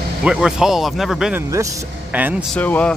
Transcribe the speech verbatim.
Whitworth Hall. I've never been in this end, so uh,